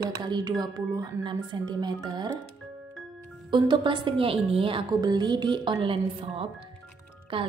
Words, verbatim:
tiga kali dua puluh enam sentimeter. Untuk plastiknya ini aku beli di online shop.